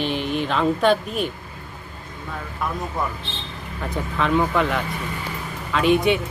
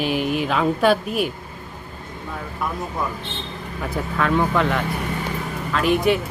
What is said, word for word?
এই রাংতা দিয়ে থার্মোকল, আচ্ছা থার্মোকল আছে। আর এই যে